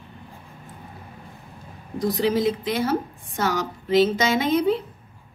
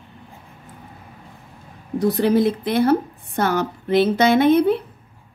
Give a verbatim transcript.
दूसरे में लिखते हैं हम सांप, रेंगता है ना ये भी।